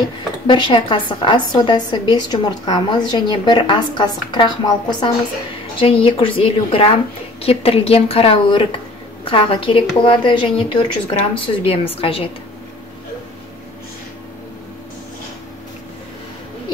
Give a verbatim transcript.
bir шай қасық ас содасы, бес жұмыртқамыз және бір ас қасық крахмал қосамыз және екі жүз елу грамм кептірілген қара өрік қағы керек болады және төрт жүз грамм сүзбеміз қажет.